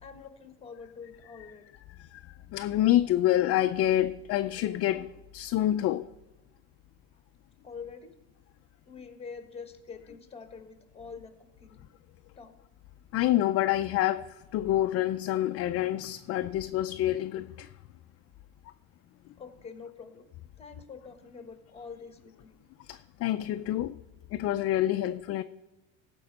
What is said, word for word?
I'm looking forward to it already. Uh, Me too. Well, I get. I should get soon though. Already? We were just getting started with all the cooking talk. I know, but I have to go run some errands. But this was really good. Okay, no problem. Thanks for talking about all this with me. Thank you too. It was really helpful.